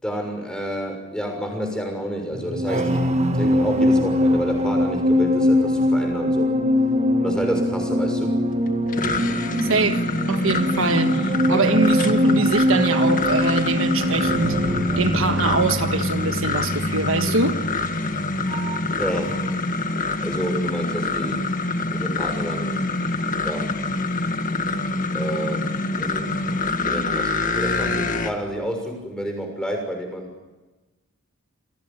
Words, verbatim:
dann äh, ja, machen das die anderen auch nicht. Also das heißt, die trinken auch jedes Wochenende, weil der Partner nicht gewillt ist, etwas zu verändern. So. Und das ist halt das Krasse, weißt du? Safe, auf jeden Fall. Aber irgendwie suchen die sich dann ja auch äh, dementsprechend den Partner aus, habe ich so ein bisschen das Gefühl, weißt du? Ja. Also du meinst, dass die den Partner dann, ja, äh, dass man den Partner sich aussucht und bei dem auch bleibt, bei dem man